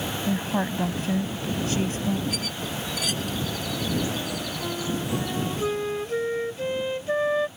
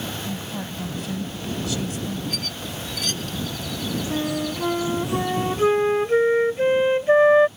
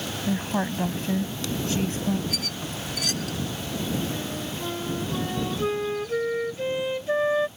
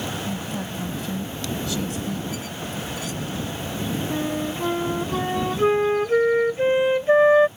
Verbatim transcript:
and heart doctor. She's the